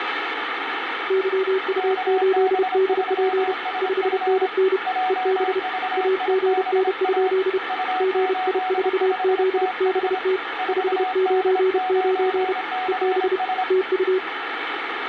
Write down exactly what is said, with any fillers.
(no speech)